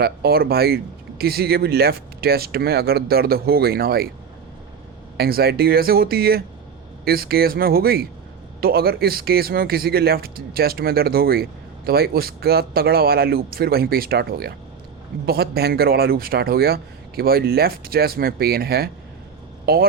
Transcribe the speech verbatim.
और भाई किसी के भी लेफ़्ट चेस्ट में अगर दर्द हो गई ना भाई, एंग्जाइटी वैसे होती है, इस केस में हो गई, तो अगर इस केस में किसी के लेफ़्ट चेस्ट में दर्द हो गई तो भाई उसका तगड़ा वाला लूप फिर वहीं पे स्टार्ट हो गया, बहुत भयंकर वाला लूप स्टार्ट हो गया कि भाई लेफ़्ट चेस्ट में पेन है और